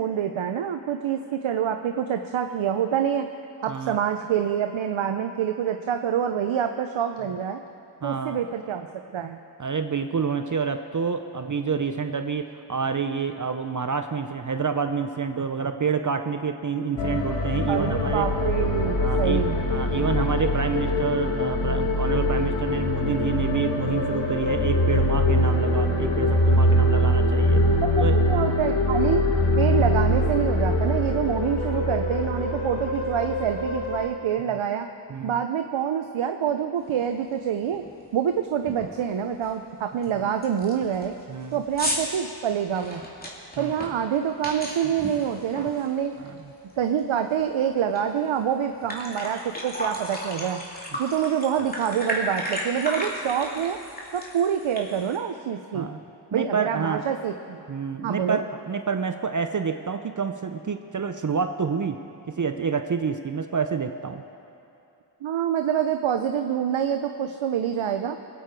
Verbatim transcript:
सुकून देता है ना आपको चीज़ की चलो आपने कुछ अच्छा किया, होता नहीं है आप हाँ समाज के लिए अपने एनवायरनमेंट के लिए कुछ अच्छा करो और वही आपका शौक बन जाए, तो उससे हाँ बेहतर क्या हो सकता है। अरे बिल्कुल होना चाहिए। और अब तो अभी जो रिसेंट अभी आ रही है, अब महाराष्ट्र में इंसिडेंट, हैदराबाद में इंसिडेंट वगैरह, पेड़ काटने के इतने इंसिडेंट होते हैं। इवन अरे हमारे बाप रे, हाँ, सही इव- हाँ, इवन हमारे prime minister honourable prime minister Narendra Modi ji ने भी एक मुहिम शुरू करी है, एक पेड़ माँ के नाम लगा, एक पेड़ सबको माँ के नाम लगाना चाहिए। मतलब तो उसमें क्या होता है, खाली पेड़ लगाने से नहीं हो जाता ना, ये जो मुहिम शुरू करते हैं इन्होंने तो फोटो खिंचवाई, सेल्फी खिंचवाई, पेड़ लगाया, हम्म, बाद में कौन उस यार पौधों को केयर भी तो चाहिए, वो भी तो छोटे बच्चे हैं ना, बताओ आपने लगा के भूल गए तो हम्म, अपने आप कैसे पलेगा वो। पर हम्म, यहाँ आधे तो काम इसीलिए नहीं होते ना भाई, हमने कहीं काटे एक लगा दिया, वो भी कहाँ मरा किसको क्या पता चल रहा है। ये तो मुझे बहुत दिखावे वाली बात लगती है। मतलब अगर शौक है तो आप पूरी केयर करो ना उस चीज़ की। हाँ भाई नहीं अगर पर आप हाँ भाषा सीख, हम्म, हाँ नहीं बोलो। पर नहीं पर मैं इसको ऐसे देखता हूँ कि कम से कि चलो शुरुआत तो हुई किसी अच्छ- एक अच्छी चीज़ की, मैं इसको ऐसे देखता हूँ। हाँ मतलब अगर पॉजिटिव ढूंढना ही है तो कुछ तो मिल ही जाएगा।